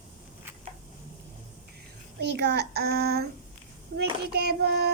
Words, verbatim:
We got a vegetable.